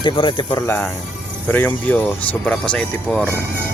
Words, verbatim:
eighty-four, eighty-four lang. Pero yung view, sobra pa sa eighty-four.